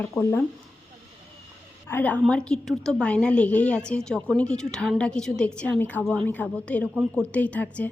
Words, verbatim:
করলাম। আর আমার কিট্টুর তো বায়না লেগেই আছে, যখনই কিছু ঠান্ডা কিছু দেখছে আমি খাবো আমি খাবো, তো এরকম করতেই থাকছে।